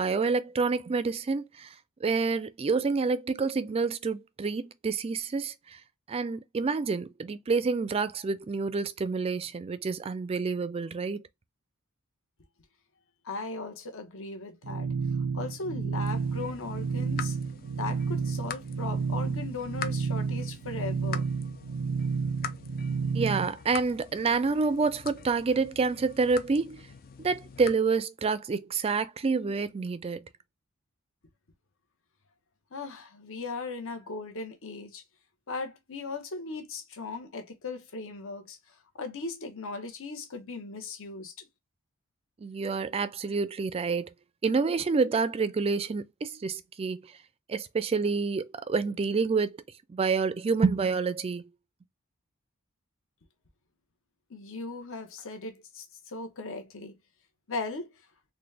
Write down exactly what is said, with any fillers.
bioelectronic medicine, where using electrical signals to treat diseases. And imagine replacing drugs with neural stimulation, which is unbelievable, right? I also agree with that. Also, lab grown organs that could solve prob organ donors shortage forever. Yeah, and nanorobots for targeted cancer therapy that delivers drugs exactly where needed. Ah, we are in a golden age, but we also need strong ethical frameworks, or these technologies could be misused. You're absolutely right. Innovation without regulation is risky, especially uh, when dealing with bio- human biology. You have said it so correctly. Well,